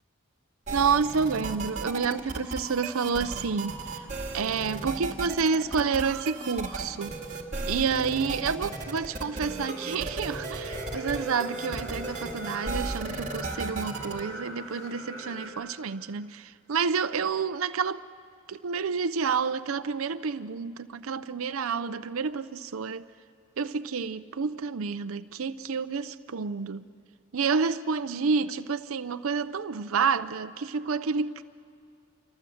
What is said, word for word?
Nossa, eu lembro. Eu me lembro que a professora falou assim: é, por que, que vocês escolheram esse curso? E aí, eu vou, vou te confessar que eu, você sabe que eu entrei na faculdade achando que o curso seria uma coisa e depois me decepcionei fortemente, né? Mas eu, eu naquela, aquele primeiro dia de aula, aquela primeira pergunta, com aquela primeira aula da primeira professora, eu fiquei, puta merda, o que que eu respondo? E aí eu respondi, tipo assim, uma coisa tão vaga que ficou aquele.